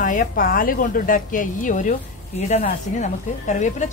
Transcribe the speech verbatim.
ആയ പാല് കൊണ്ടുണ്ടാക്കിയ ഈ ഒരു കീടനാശിനി നമുക്ക് കറിവേപ്പില